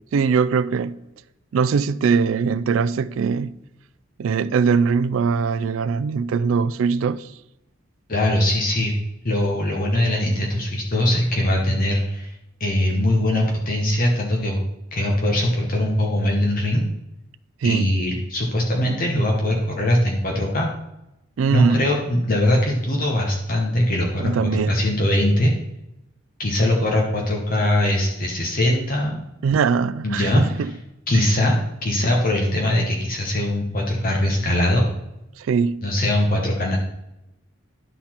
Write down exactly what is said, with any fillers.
Sí, yo creo que, no sé si te enteraste que eh, Elden Ring va a llegar a Nintendo Switch dos. Claro, sí, sí. Lo, lo bueno de la Nintendo Switch dos es que va a tener eh, muy buena potencia, tanto que, que va a poder soportar un juego como Elden Ring Sí. y supuestamente lo va a poder correr hasta en cuatro K. No creo, Mm, la verdad que dudo bastante que lo corra yo en cuatro K también. ciento veinte, quizá lo corra cuatro K este, sesenta, Nah. ya, quizá, quizá por el tema de que quizás sea un cuatro K rescalado, Sí. no sea un cuatro K